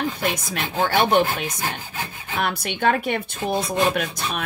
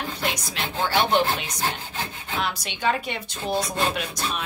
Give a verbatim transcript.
placement or elbow placement. Um, so you got to give tools a little bit of time.